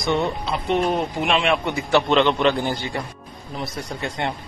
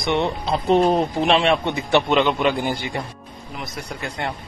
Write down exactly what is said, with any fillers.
सो so, आपको पूना में आपको दिखता पूरा का पूरा गणेश जी का। नमस्ते सर, कैसे हैं आप?